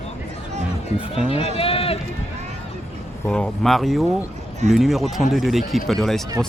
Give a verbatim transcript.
Un coup franc pour Mario, le numéro trente-deux de l'équipe de l'A S Pro